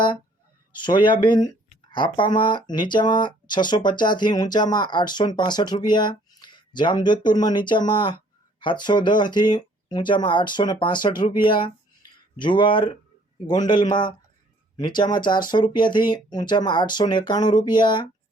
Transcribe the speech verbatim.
soybean હાપામાં નીચામાં છસો પચાસથી ઊંચામાં આઠસો ને પાસઠ રૂપિયા, જામજોધપુરમાં નીચામાં સાતસો દસથી ઊંચામાં આઠસો ને પાસઠ રૂપિયા, જુવાર ગોંડલમાં નીચામાં ચારસો રૂપિયાથી ઊંચામાં આઠસો ને એકાણું રૂપિયા,